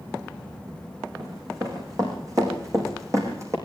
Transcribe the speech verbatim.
(no speech)